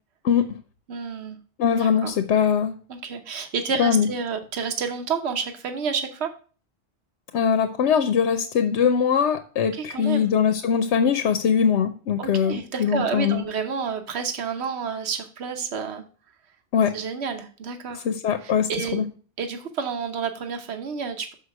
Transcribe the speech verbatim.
Mmh. Mmh. Non, vraiment, D'accord. c'est pas OK et tu es c'est pas un mythe. resté, heu, tu es resté longtemps dans chaque famille à chaque fois? Heu, la première j'ai dû rester deux mois et OK, quand puis même. dans la seconde famille, je suis restée huit mois, hein, donc OK, heu, plus d'accord. Ah oui, donc longtemps. vraiment, heu, presque un an, heu, sur place, heu, c'est Ouais, génial, d'accord c'est ça. Ouais, c'était trop et bien. et du coup, pendant dans la première famille, heu, tu p